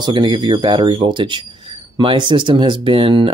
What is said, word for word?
Also going to give you your battery voltage. My system has been